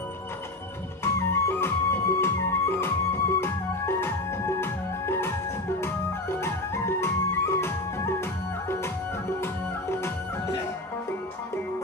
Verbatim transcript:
(no speech)